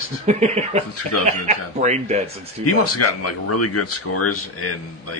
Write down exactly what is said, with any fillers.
since two thousand ten. Brain dead since two thousand ten. He must have gotten like really good scores in like